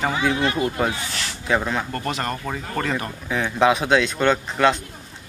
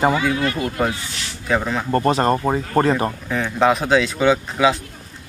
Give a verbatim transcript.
বীরভূম খুব উৎপল ক্যামেরামা বপো জায়গা পড়ি পড়ি তো হ্যাঁ বারাসত স্কুল ক্লাস